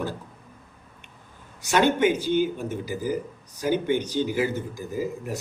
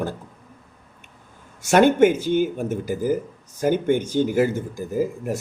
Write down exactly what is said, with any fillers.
வணக்கம். சனிப்பெயர்ச்சி வந்துவிட்டது, சனிப்பெயர்ச்சி நிகழ்ந்து விட்டது. இந்த